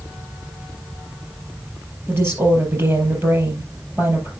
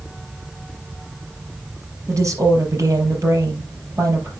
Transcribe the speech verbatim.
The disorder began in the brain, spinal